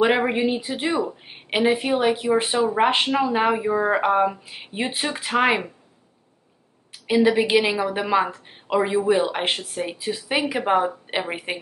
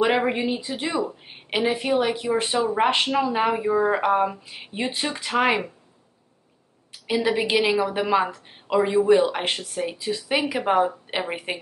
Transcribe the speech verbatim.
whatever you need to do. And I feel like you're so rational now. You're um, you took time in the beginning of the month, or you will, I should say, to think about everything.